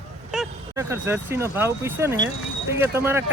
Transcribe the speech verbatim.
ખરેખર જર્સીનો ભાવ પૂછ્યો ને તો કે તમારા